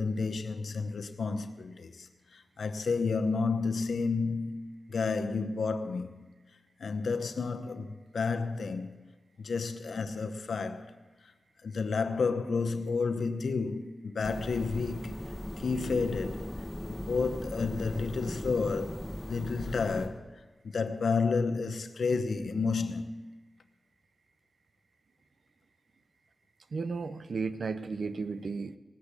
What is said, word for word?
Limitations and responsibilities. I'd say you're not the same guy you bought me. And that's not a bad thing, just as a fact. The laptop grows old with you, battery weak, key faded, both a the little slower, little tired. That parallel is crazy emotional. You know, late night creativity.